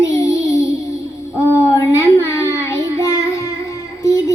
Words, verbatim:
ഓണമായി